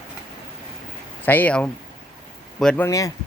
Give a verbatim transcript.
ใส่เอาเปิดเบิ่งเนี่ย